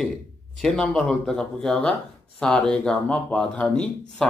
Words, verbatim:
छह number whole तक आपको क्या होगा सा रे गा मा पा धा नी सा।